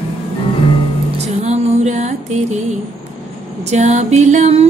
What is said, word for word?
जामुरा तेरी जाबिलम